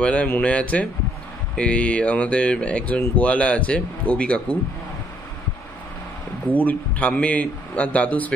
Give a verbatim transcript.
বেলায় মনে আছে এই আমাদের একজন গোয়ালা আছে অবি কাকু, গুড় ঠাম্মি আর দাদু